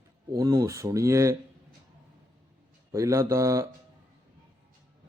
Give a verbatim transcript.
ਉਹਨੂੰ ਸੁਣੀਏ। ਪਹਿਲਾਂ ਤਾਂ